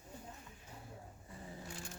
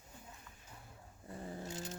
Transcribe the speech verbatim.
Ee,